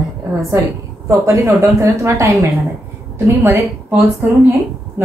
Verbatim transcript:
Sorry properly note down करायला तुम्हाला time मिळणार आहे. तुम्ही मध्ये पॉज करून हे